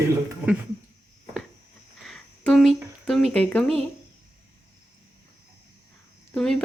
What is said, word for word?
तुम्ही तुम्ही काही कमी आहे तुम्ही